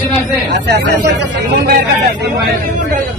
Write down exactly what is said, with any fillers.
আছে আছে আছে